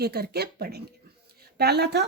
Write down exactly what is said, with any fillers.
एक करके पढ़ेंगे। पहला था